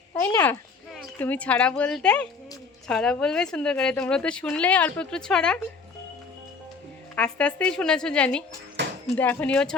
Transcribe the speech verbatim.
তাই না? তুমি ছড়া বলতে ছড়া বলবে সুন্দর করে। তোমরা তো শুনলেই অল্প একটু ছড়া, আস্তে আস্তেই শুনেছো জানি, কিন্তু এখনইও